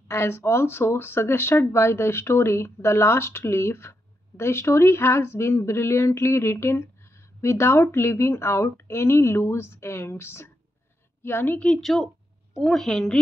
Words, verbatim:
As also suggested by the story The Last Leaf, the story has been brilliantly written without leaving out any loose ends. यानी कि जो O Henry